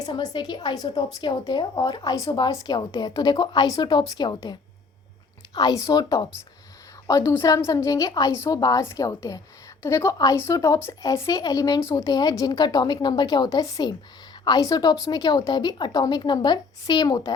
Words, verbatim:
समझते हैं कि आइसोटोप्स क्या होते हैं और आइसोबार्स क्या होते हैं। तो देखो आइसोटोप्स क्या होते हैं, आइसोटोप्स, और दूसरा हम समझेंगे आइसोबार्स क्या होते हैं। तो देखो आइसोटोप्स ऐसे एलिमेंट्स होते हैं जिनका एटॉमिक नंबर क्या होता है, सेम। आइसोटोप्स में क्या होता है भी, एटॉमिक नंबर सेम होता है।